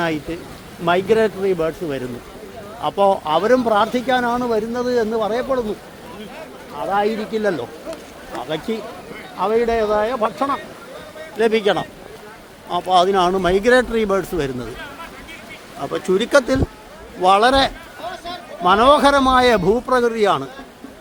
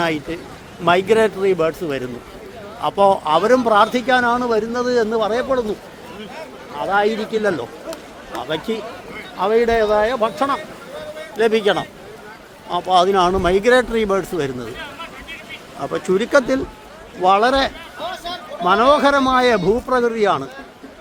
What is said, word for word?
ആയിട്ട് migratory birds വരുന്നു. അപ്പോൾ അവരും പ്രാർത്ഥിക്കാനാണ് വരുന്നത് എന്ന് പറയപ്പെടുന്നു. അതായിരിക്കില്ലല്ലോ, അവയ്ക്ക് അവയുടേതായ ഭക്ഷണം ലഭിക്കണം. അപ്പോൾ അതിനാണ് മൈഗ്രേറ്ററി ബേർഡ്സ് വരുന്നത്. അപ്പോൾ ചുരുക്കത്തിൽ വളരെ മനോഹരമായ ഭൂപ്രകൃതിയാണ്